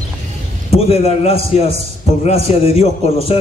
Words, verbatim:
Pude dar gracias, por gracia de Dios, conocer